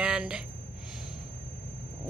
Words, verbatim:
And